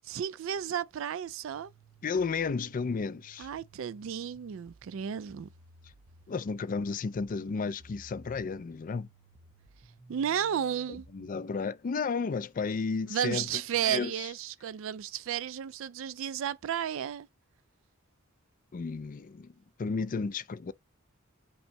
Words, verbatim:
Cinco vezes à praia só? Pelo menos, pelo menos. Ai, tadinho, credo. Nós nunca vamos assim tantas mais que isso à praia no verão. Não! Vamos à praia. Não, vais para aí Vamos de sete vezes. férias. Quando vamos de férias, vamos todos os dias à praia. Hum, permita-me discordar.